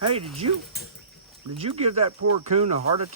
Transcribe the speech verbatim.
Hey, did you, did you give that poor coon a heart attack?